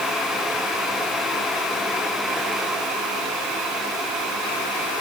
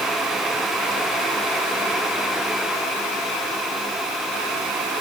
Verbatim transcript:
(no speech)